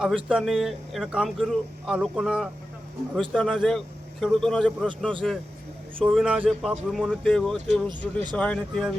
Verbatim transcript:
આ વિસ્તારની એણે કામ કર્યું. આ લોકોના વિસ્તારના જે ખેડૂતોના જે પ્રશ્નો છે, સોવીના જે પાક વીમો નથી આવ્યો, તે વસ્તુની સહાય નથી આવી.